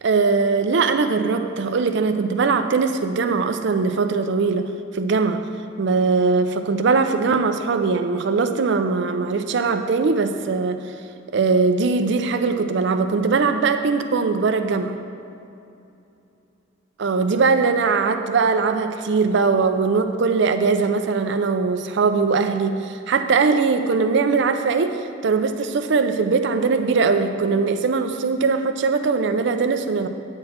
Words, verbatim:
أه لا، انا جربت. هقول لك، انا كنت بلعب تنس في الجامعه اصلا لفتره طويله في الجامعه. ب... فكنت بلعب في الجامعه مع اصحابي يعني. ما خلصت ما ما ما عرفتش العب تاني، بس أه آه، دي دي الحاجه اللي كنت بلعبها. كنت بلعب بقى بينج بونج بره الجامعه. اه، دي بقى اللي انا قعدت بقى العبها كتير بقى، و- ونروح كل اجازه مثلا انا واصحابي واهلي. حتى اهلي كنا بنعمل، عارفه ايه؟ ترابيزه السفره اللي في البيت عندنا كبيره قوي، كنا بنقسمها نصين كده ونحط شبكه ونعملها تنس ونلعب.